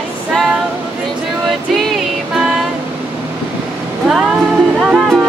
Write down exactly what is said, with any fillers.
myself into a demon. La, la, la.